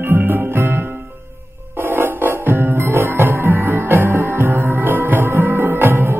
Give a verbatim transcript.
(no speech)